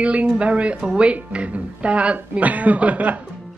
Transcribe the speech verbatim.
feeling very awake แต่มีแวว